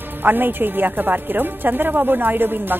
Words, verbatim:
அண்மை செய்தியாக பார்க்கிறோம். சந்திரபாபு நாயுடுவின்